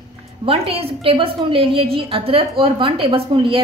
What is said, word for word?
one tablespoon ले लिए जी अदरक और वन टेबलस्पून लिया